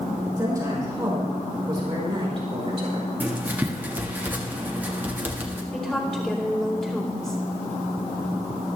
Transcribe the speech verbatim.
Sometimes home was where night overturned. They talked together in low tones.